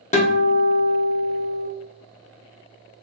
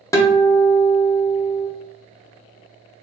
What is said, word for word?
(no speech)